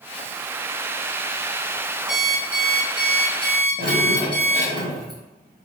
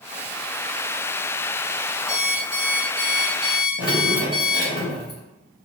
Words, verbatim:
(no speech)